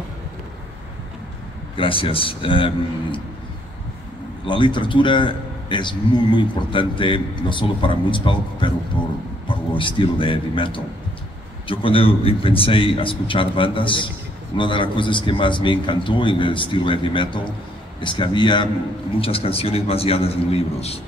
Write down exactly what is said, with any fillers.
Gracias. Um, la literatura es muy, muy importante, no solo para Moonspell, pero por, por el estilo de heavy metal. Yo cuando empecé a escuchar bandas, una de las cosas que más me encantó en el estilo heavy metal es que había muchas canciones basadas en libros.